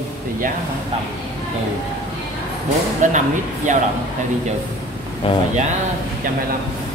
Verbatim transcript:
thì giá khoảng tầm từ bốn đến năm lít dao động theo thị trường. À. Và giá một trăm hai mươi lăm